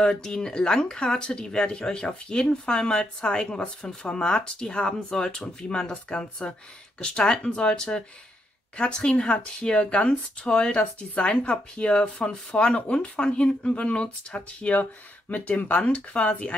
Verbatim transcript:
D I N-Langkarte, die werde ich euch auf jeden Fall mal zeigen, was für ein Format die haben sollte und wie man das Ganze gestalten sollte. Katrin hat hier ganz toll das Designpapier von vorne und von hinten benutzt, hat hier mit dem Band quasi